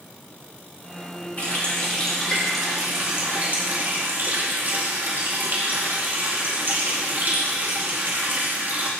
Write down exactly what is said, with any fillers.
(no speech)